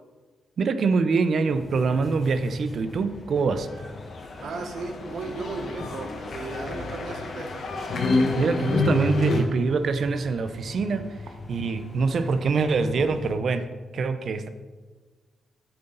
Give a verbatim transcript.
Mira que muy bien, ñaño, programando un viajecito. ¿Y tú? ¿Cómo vas? Ah, sí, muy, yo muy bien, bro. Eh, ¿a dónde planeas irte? Mira que justamente pedí vacaciones en la oficina y no sé por qué me las dieron, pero bueno, creo que